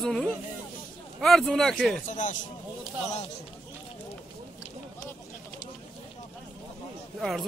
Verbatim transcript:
Onu Arzuna ki. Arzu